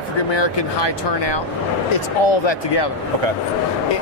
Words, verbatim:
African American high turnout. It's all that together. Okay. It,